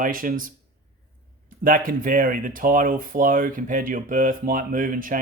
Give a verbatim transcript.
That can vary. The tidal flow compared to your berth might move and change.